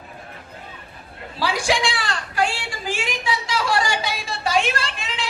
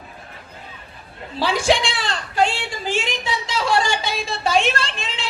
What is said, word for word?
ಮನುಷ್ಯನ ಕೈ ಮೀರಿದಂತ ಹೋರಾಟ ಇದು, ದೈವ ನಿರ್ಣಯ.